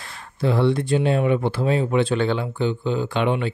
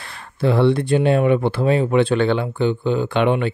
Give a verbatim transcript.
তো হলদির জন্য আমরা প্রথমেই উপরে চলে গেলাম, কারণ